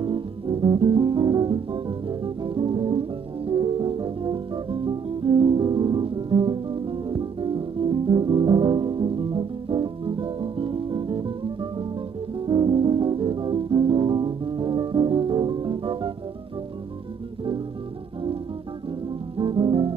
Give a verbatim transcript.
(no speech)